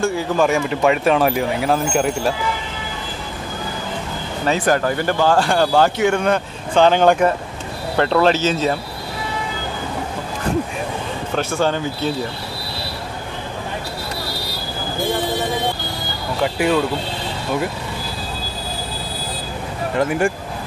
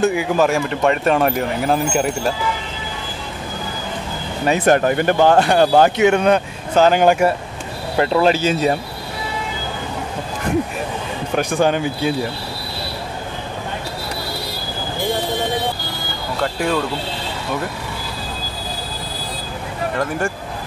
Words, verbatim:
കേൾക്കുമ്പോൾ അറിയാൻ പറ്റും പഴുത്താണോ അല്ലയോ എന്ന്. എങ്ങനെയാണെന്ന് എനിക്കറിയത്തില്ല. നൈസാട്ടോ. ഇതിൻ്റെ ബാക്കി വരുന്ന സാധനങ്ങളൊക്കെ പെട്രോൾ അടിക്കുകയും ചെയ്യാം, ഫ്രഷ് സാധനം വിൽക്കുകയും ചെയ്യാം. കട്ട് ചെയ്ത് കൊടുക്കും. നോക്ക് എടാ, നിൻ്റെ